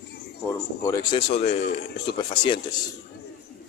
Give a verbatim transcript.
por, por exceso de estupefacientes.